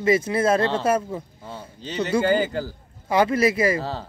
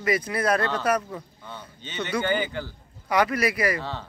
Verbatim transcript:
बेचने जा रहे हैं, पता आपको? हाँ, ये तो लेके आए कल। आप ही लेके आए हो? हाँ।